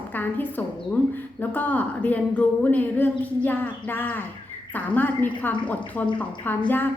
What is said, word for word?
การที่สูงแล้วก็เรียนรู้ในเรื่องที่ยากได้สามารถมีความอดทนต่อความยาก